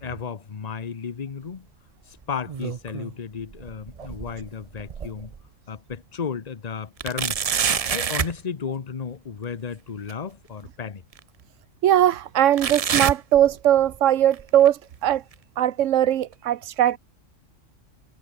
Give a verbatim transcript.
above my living room. Sparky Okay. saluted it um, while the vacuum uh, patrolled the perimeter. I honestly don't know whether to laugh or panic. Yeah, and the smart toaster fired toast at artillery at strat.